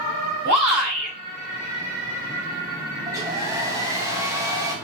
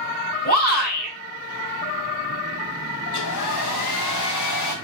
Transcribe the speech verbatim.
Why?